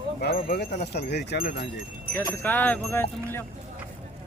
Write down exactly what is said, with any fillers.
बाबा बघत नसतात घरी चालत आमच्या इथे. त्याचं काय बघायचं म्हणलं